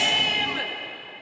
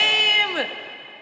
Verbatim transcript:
game.